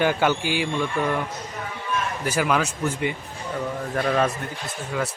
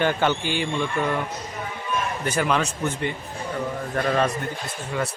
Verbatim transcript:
কালকেই মূলত দেশের মানুষ বুঝবে, যারা রাজনৈতিক বিশ্লেষক আছে